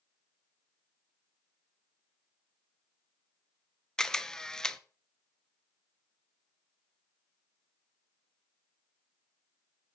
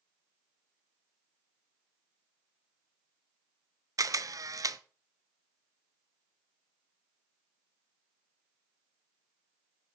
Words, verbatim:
(no speech)